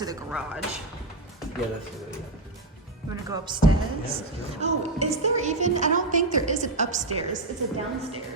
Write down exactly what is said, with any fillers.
to the garage. Yeah, that's good, yeah. You wanna go upstairs? Yeah, oh, is there even, I don't think there is an upstairs, it's a downstairs.